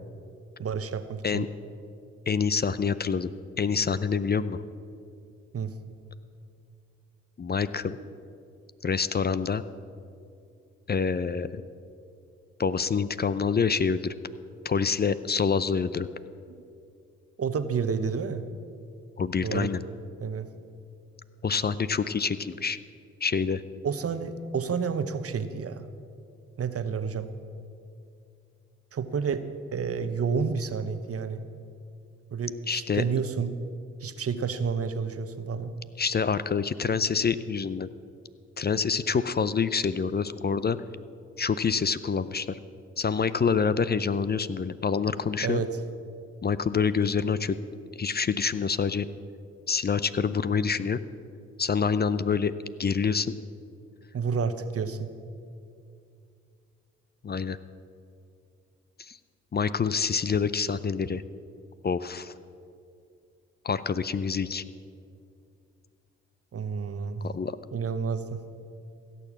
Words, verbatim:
Barış yapmak için. En en iyi sahneyi hatırladım. En iyi sahne ne biliyor musun? Hı. Michael restoranda ee, babasının intikamını alıyor, şeyi öldürüp. Polisle Solazzo'yu öldürüp. O da birdeydi değil mi? O birde aynen. Evet. O sahne çok iyi çekilmiş. Şeyde. O sahne, o sahne ama çok şeydi ya. Ne derler hocam? Çok böyle e, yoğun bir sahneydi yani. Böyle işte deniyorsun, hiçbir şey kaçırmamaya çalışıyorsun falan. İşte arkadaki tren sesi yüzünden. Tren sesi çok fazla yükseliyor. Orada, orada çok iyi sesi kullanmışlar. Sen Michael'la beraber heyecanlanıyorsun böyle. Adamlar konuşuyor. Evet. Michael böyle gözlerini açıyor. Hiçbir şey düşünmüyor, sadece silah çıkarıp vurmayı düşünüyor. Sen de aynı anda böyle geriliyorsun. Vur artık diyorsun. Aynen. Michael'ın Sicilya'daki sahneleri. Of. Arkadaki müzik. Hmm. Vallahi. İnanılmazdı.